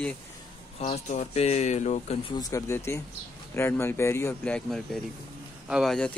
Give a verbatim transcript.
ये ख़ास तौर पे लोग कंफ्यूज कर देते हैं रेड मलबेरी और ब्लैक मलबेरी को। अब आ जाती